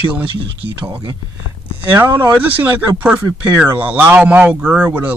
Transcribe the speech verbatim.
chilling. She just keep talking. And I don't know, it just seemed like a perfect pair. A loudmouth girl with a